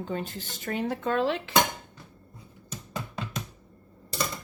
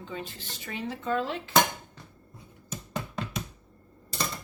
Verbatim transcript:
I'm going to strain the garlic.